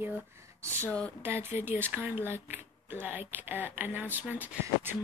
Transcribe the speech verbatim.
video. So that video is kind of like like uh, announcement to